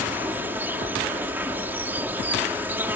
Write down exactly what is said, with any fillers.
(no speech)